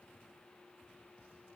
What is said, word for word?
(no speech)